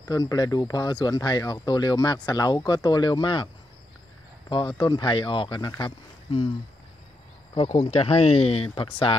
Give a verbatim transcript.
ต้นประดู่พอสวนไผ่ออกโตเร็วมากสะเลาก็โตเร็วมากพอต้นไผ่ออกนะครับอืมก็คงจะให้ผักสา